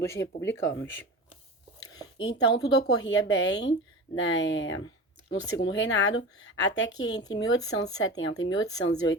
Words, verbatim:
dos republicanos. Então, tudo ocorria bem, né, no segundo reinado, até que entre mil oitocentos e setenta e mil oitocentos e